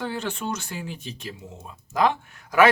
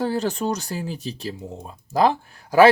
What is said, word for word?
ресурси і не тільки мова. Да?